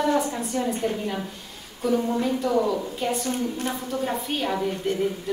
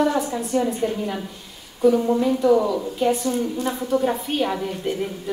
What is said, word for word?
Todas las canciones terminan con un momento que es un, una fotografía de, de, de